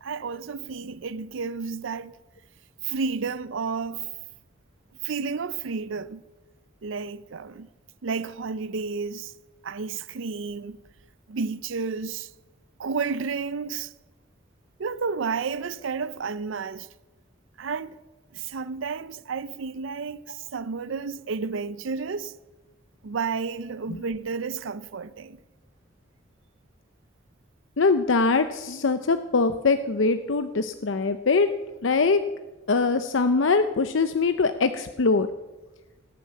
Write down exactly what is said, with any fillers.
I also feel it gives that freedom of feeling of freedom, like um, like holidays, ice cream, beaches, cold drinks. You know, the vibe is kind of unmatched, and sometimes I feel like summer is adventurous while winter is comforting. No, that's such a perfect way to describe it. Like, uh, summer pushes me to explore,